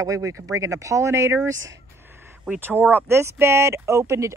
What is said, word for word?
That way we can bring in the pollinators. We tore up this bed, opened it